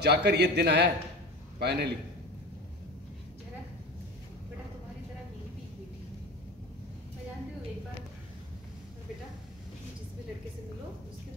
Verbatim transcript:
जाकर ये दिन आया है फाइनली। बेटा तुम्हारी तरह मेरी भी एक बेटी है। मैं जानती हूँ एक बार बेटा जिस भी लड़के से मिलो उसके